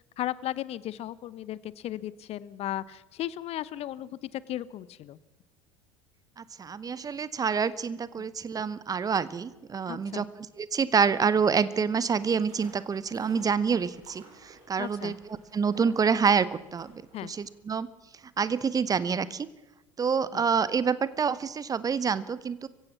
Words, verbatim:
খারাপ লাগেনি যে সহকর্মীদেরকে ছেড়ে দিচ্ছেন বা সেই সময় আসলে অনুভূতিটা কিরকম ছিল? আচ্ছা, আমি আসলে ছাড়ার চিন্তা করেছিলাম আরো আগেই। আ আমি আচ্ছা, যখন ছেড়েছি তার আরো এক থেকে দেড় মাস আগেই আমি চিন্তা করেছিলাম। আমি জানিয়েও রেখেছি। কারণ আচ্ছা। ওদেরকে হচ্ছে নতুন করে হায়ার করতে হবে। তো হ্যাঁ, সেজন্য আগে থেকেই জানিয়ে রাখি। তো আ এই ব্যাপারটা অফিসে সবাই জানতো। কিন্তু